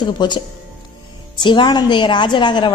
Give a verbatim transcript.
போச்சு. சிவானந்தைய ராஜராகர